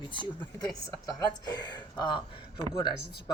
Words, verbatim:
YouTube です。大家啊，如果来是